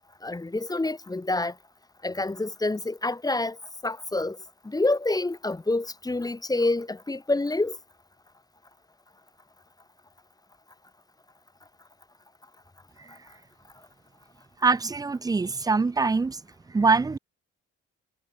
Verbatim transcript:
uh, resonates with that. A consistency attracts success. Do you think a books truly change a people lives? Absolutely. Sometimes one